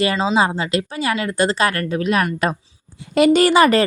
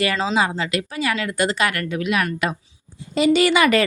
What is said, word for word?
ചെയ്യണമെന്ന് അറിഞ്ഞിട്ട് ഇപ്പം ഞാൻ എടുത്തത് കറണ്ട് ബില്ലാണ് കേട്ടോ. എൻ്റെ ഈ നട